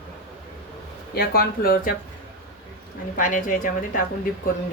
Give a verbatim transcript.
या कॉर्नफ्लोअरच्या आणि पाण्याच्या याच्यामध्ये टाकून डीप करून घ्या.